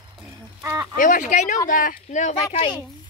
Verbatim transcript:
Ah, eu acho que aí não dá. Não, vai cair.